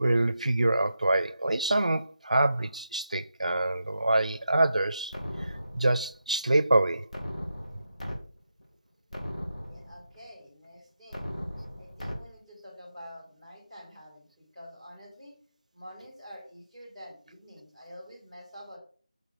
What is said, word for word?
will figure out why why some habits stick and why others just slip away. Yeah, okay, next thing. I think we need to talk about nighttime habits because honestly, mornings are easier than evenings. I always mess up